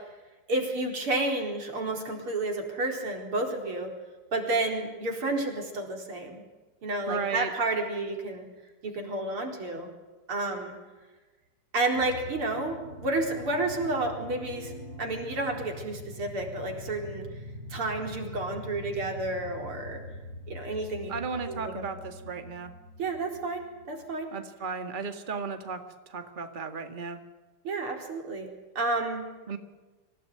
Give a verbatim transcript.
if you change almost completely as a person, both of you, but then your friendship is still the same. You know, like right. that part of you you can you can hold on to. Um, and like, you know, what are some, what are some of the, maybe, I mean, you don't have to get too specific, but like certain times you've gone through together, or, you know, anything you I don't want to talk about. about this right now. Yeah, that's fine. That's fine. That's fine. I just don't want to talk talk about that right now. Yeah, absolutely. Um,